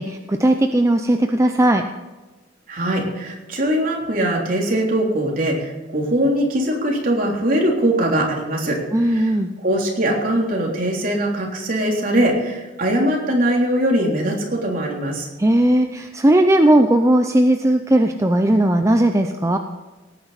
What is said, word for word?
具体的に教えてください。はい。注意マークや訂正投稿で誤報に気づく人が増える効果があります。うんうん。公式アカウントの訂正が覚醒され、誤った内容より目立つこともあります。へえ、それでも誤報を信じ続ける人がいるのはなぜですか？